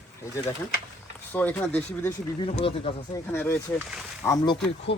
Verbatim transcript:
এই যে দেখেন। সো এখানে দেশি বিদেশি বিভিন্ন প্রজাতির গাছ আছে। এখানে রয়েছে আমলকির খুব